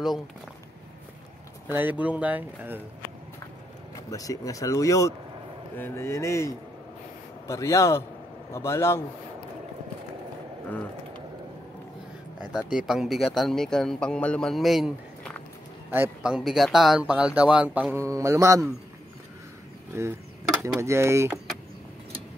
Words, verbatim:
Bulong. Cái này bulong đây. Ừ. Basi nga sa luyot. Yan yan eh. Parya, mabalang. Hmm. Ay tati pangbigatan mi kan pang maluman main. Ay pangbigatan, pangaldawan, pang maluman. Eh, si Majay.